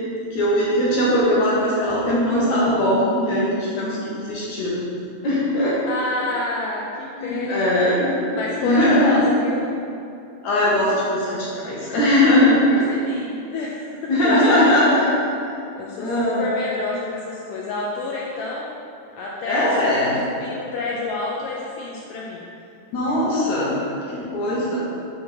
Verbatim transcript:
Que eu ia eu tinha programado pra, sei lá, o tempo não estava bom, e aí tivemos que desistir. Ah, que É, pena. Mas foi é. gostosa, viu? Ah, eu gosto de pizza demais. Percebi. Percebi. Eu sou super medrosa com essas coisas. A altura, então, até subir, É, subir em prédio alto é difícil pra mim. nossa, que coisa.